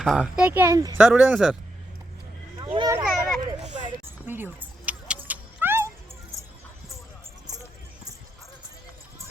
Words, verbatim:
Sir விடுங்க sir. Video